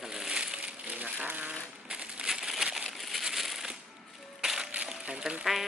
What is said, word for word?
กันเลยนี่นะคะแป้งแป้ง